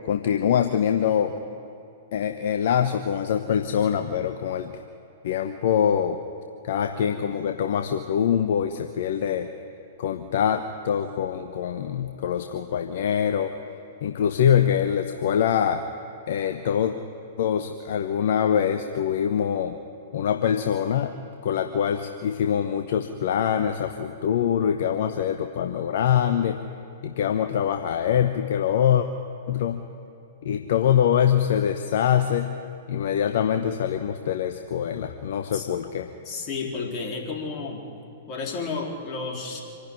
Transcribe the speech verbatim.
continúas teniendo eh, el lazo con esas personas, pero con el tiempo cada quien como que toma su rumbo y se pierde contacto con, con, con los compañeros, inclusive que en la escuela eh, todos alguna vez tuvimos una persona con la cual hicimos muchos planes a futuro y que vamos a hacer esto cuando grande y que vamos a trabajar esto y que lo otro, y todo eso se deshace inmediatamente salimos de la escuela, no sé por qué. Sí, porque es como, por eso lo- los